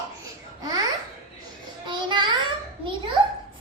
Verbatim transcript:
అయినా మీరు